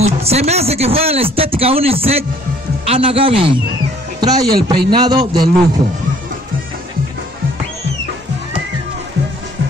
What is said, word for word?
Se me hace que fuera la estética unisex. Ana Gaby trae el peinado de lujo.